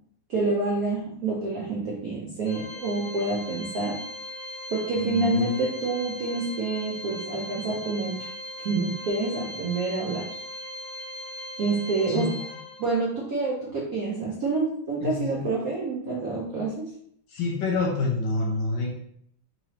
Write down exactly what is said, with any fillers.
que le valga lo que la gente piense o pueda pensar, porque finalmente tú tienes que, pues, alcanzar tu meta, que es aprender a hablar. Este, o- Sí, bueno, ¿tú qué, tú qué piensas? ¿Tú nun- nunca has sido este, profe? ¿Nunca has dado clases? sí, pero pues no, no de,